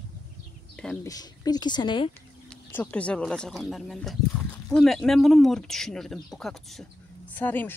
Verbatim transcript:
Pembiş. Bir iki seneye çok güzel olacak onlar bende. Bu, ben bunu mor düşünürdüm bu kaktüsü. Sarıymış.